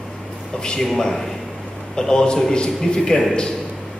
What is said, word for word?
of Chiang Mai, but also its significance